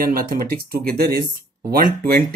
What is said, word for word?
and mathematics together is one hundred twenty.